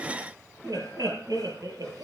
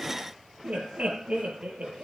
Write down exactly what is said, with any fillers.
(no speech)